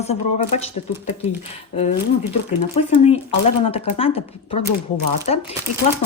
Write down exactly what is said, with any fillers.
З Аврори, бачите, тут такий, ну, від руки написаний, але вона така, знаєте, продовгувата. І класно